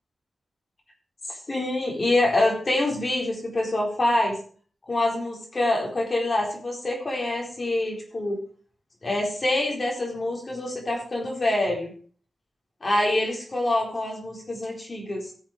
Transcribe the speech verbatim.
Sim, e eh, tem uns vídeos que o pessoal faz com as músicas, com aquele lá. Se você conhece, tipo, é, seis dessas músicas, você tá ficando velho. Aí eles colocam as músicas antigas.